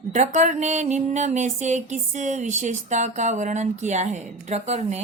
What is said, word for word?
Drucker ने निम्न में से किस विशेषता का वर्णन किया है? ड्रकर ने